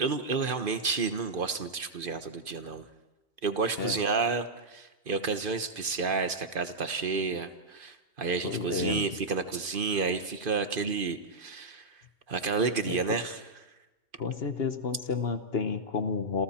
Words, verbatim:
Eu, não- eu realmente não gosto muito de cozinhar todo dia, não. Eu gosto de É, cozinhar em ocasiões especiais, que a casa tá cheia. Aí a tô gente cozinha, entendendo. fica na cozinha, aí fica aquele, aquela alegria, né? Com certeza, quando você mantém como um